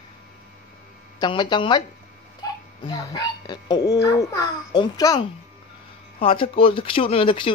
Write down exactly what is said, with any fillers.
Chẳng mấy chẳng mấy. Ủa, ôm trăng. Họ chắc cô chút nữa, chút